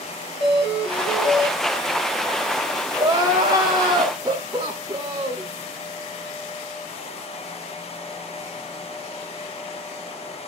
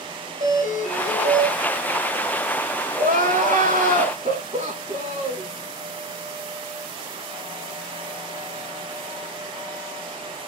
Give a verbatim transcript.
(no speech)